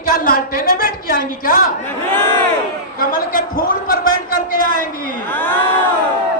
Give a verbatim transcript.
क्या लालटेन में बैठ के आएंगी क्या? नहीं। कमल के फूल पर बैठ करके आएंगी।